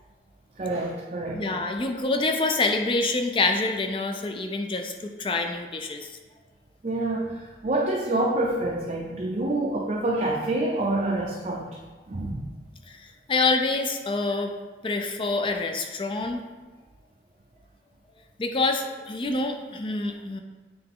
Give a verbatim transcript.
Correct, correct. Yeah, you go there for celebration, casual dinners, or even just to try new dishes. Yeah. What is your preference? Like, do you uh, prefer cafe or a restaurant? I always uh, prefer a restaurant because you know